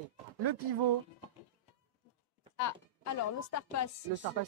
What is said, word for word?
Le pivot. Ah, alors le Star Pass. Le Star Pass,